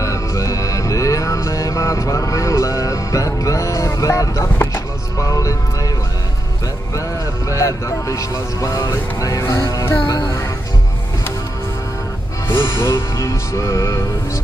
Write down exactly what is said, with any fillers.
Diana nemá tvar nejlépe, Pepe, ta přišla spálit nejlépe, Pepe, ta přišla spálit nejlépe. Poslechni se.